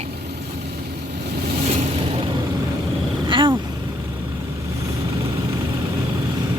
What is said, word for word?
อ้าว